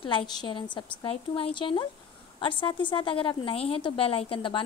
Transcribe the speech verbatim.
Like share and subscribe to my channel. और साथ ही साथ अगर आप नए हैं तो बेल आइकन दबाना